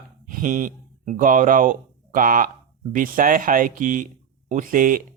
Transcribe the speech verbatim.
ही गौरव का विषय है कि उसे